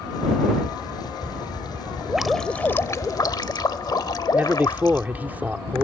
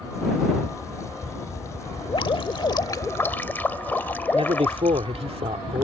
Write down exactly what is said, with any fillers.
Never before had he thought